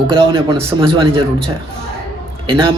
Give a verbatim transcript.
છોકરાઓને પણ સમજવાની જરૂર છે. એના